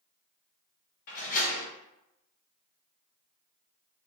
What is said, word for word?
(no speech)